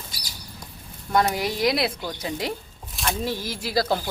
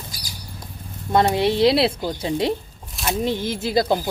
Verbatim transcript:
మనం ఏ ఏం వేసుకోవచ్చండి, అన్నీ ఈజీగా కంపోస్ట్